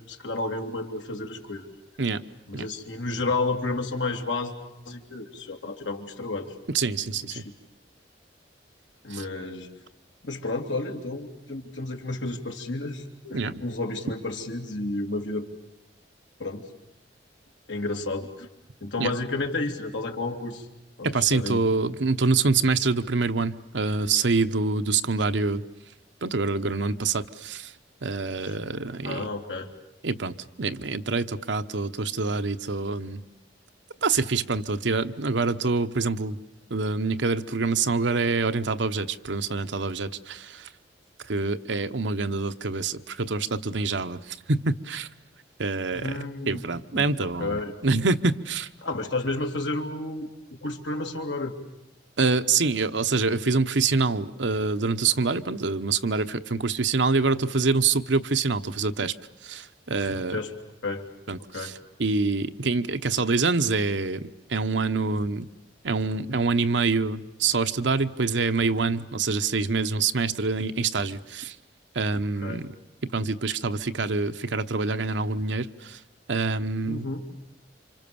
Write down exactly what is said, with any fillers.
se calhar alguém humano a fazer as coisas. Yeah. Mas yeah. assim, no geral, a programação mais básica, isso já está a tirar muitos trabalhos. Sim, sim, sim. sim. Mas, mas pronto, olha, então temos aqui umas coisas parecidas, yeah. uns hobbies também parecidos e uma vida, pronto, é engraçado. Então yeah. basicamente é isso, já estás a acabar um curso. É pá, sim, estou no segundo semestre do primeiro ano, uh, saí do, do secundário, pronto, agora, agora no ano passado. Uh, e, ah, ok. E pronto, entrei, estou cá, estou a estudar e estou... Está a ser fixe, pronto, estou a tirar... Agora estou, por exemplo, a minha cadeira de programação agora é orientada a objetos, programação orientada a objetos, que é uma grande dor de cabeça, porque eu estou a estudar tudo em Java. uh, e pronto, é muito bom. Okay. Ah, mas estás mesmo a fazer o, o curso de programação agora? Uh, sim, eu, ou seja, eu fiz um profissional uh, durante a secundária, pronto, uma secundária foi, foi um curso profissional e agora estou a fazer um superior profissional, estou a fazer o T E S P. Uh, T E S P, ok. Pronto. Okay. E que é só dois anos, é, é um ano, é um, é um ano e meio só a estudar e depois é meio ano, ou seja, seis meses, um semestre em, em estágio. Um, okay. E pronto, e depois gostava de ficar, ficar a trabalhar, ganhar algum dinheiro. Um, uhum.